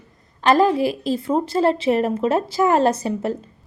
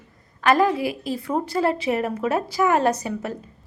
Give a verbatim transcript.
అలాగే ఈ fruit salad చేయడం కూడా చాలా సింపుల్.